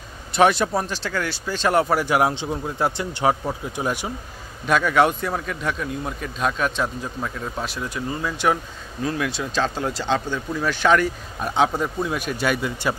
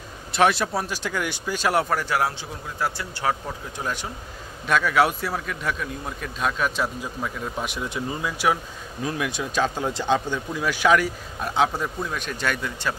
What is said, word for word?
ছয়শো পঞ্চাশ টাকার স্পেশাল অফারে যারা অংশগ্রহণ করতে চাচ্ছেন ঝটপট করে চলে আসুন। Dhaka Gausia market, Dhaka new market, Dhaka চাঁদনী মার্কেটের পাশে রয়েছে নুন মেনশন। নুন মেনশনের চারতলা হচ্ছে আপনাদের পূর্ণিমার শাড়ি, আর আপনাদের পূর্ণিমার সেই জাহিদ ভাই দিচ্ছে